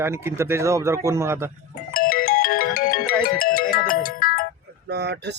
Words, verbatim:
आणखीन तर त्याची जबाबदार कोण मग आता?